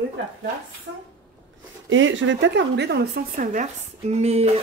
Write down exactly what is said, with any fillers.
La place. Et je vais peut-être la rouler dans le sens inverse, mais